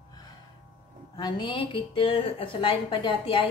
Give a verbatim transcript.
Ha, ni kita selain pada hati air